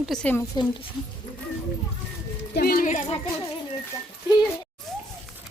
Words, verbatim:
to same same to same